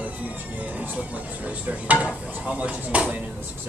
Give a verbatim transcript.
a huge game. He's looking like he's really starting his offense. How much is he playing into the success?